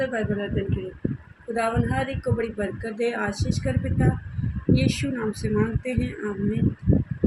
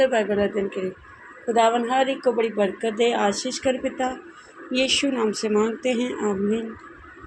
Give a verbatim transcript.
इबादत करें। खुदावन हर एक को बड़ी बरकत दे, आशीष कर पिता, यीशु नाम से मांगते हैं, आमीन।